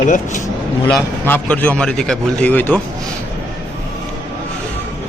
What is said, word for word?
મોલા માફ કરજો અમારીથી કાંઈ ભૂલ થઈ હોય તો.